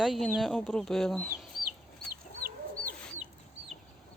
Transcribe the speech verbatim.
Я її не обробила.